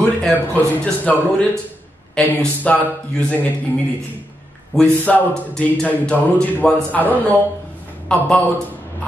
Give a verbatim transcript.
Good app because you just download it and you start using it immediately without data. You download it once. I don't know about